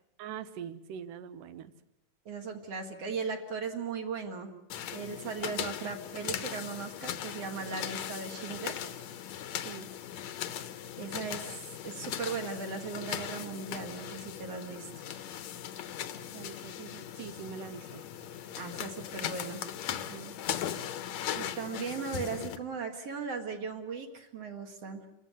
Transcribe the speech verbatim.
Ah, sí, sí, esas son buenas. Esas son clásicas. Y el actor es muy bueno. Él salió en otra peli que ganó un Oscar que se llama La lista de Schindler. Sí. Esa es es súper buena, es de la Segunda Guerra Mundial. No sé si te la has visto. La inteligencia- Sí, sí, me la he visto. Ah, está súper buena. Y también, a ver, así como de acción, las de John Wick me gustan.